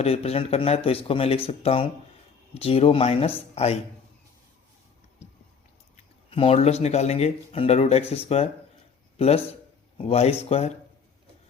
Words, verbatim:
Represent करना है तो इसको मैं लिख सकता हूँ जीरो माइनस आई। मॉडुलस निकालेंगे under root x square plus Y square